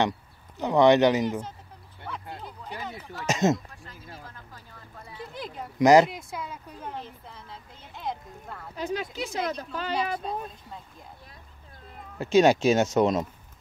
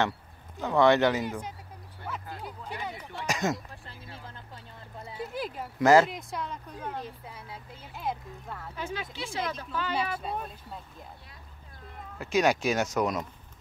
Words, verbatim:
Majd elindul. Mert? Fűrészelnek, hogy valami. Fűrészelnek, de ilyen erdővág. Ez meg kiszalad a pályából. Kinek kéne szólnom?